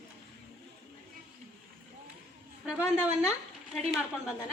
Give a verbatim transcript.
ಪ್ರಬಂಧವನ್ನು ready ಮಾಡ್ಕೊಂಡು ಬಂದಾನ.